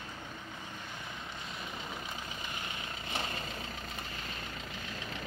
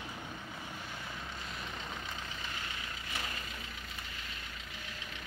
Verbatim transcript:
(no speech)